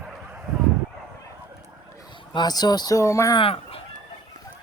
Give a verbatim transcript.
Aso suma.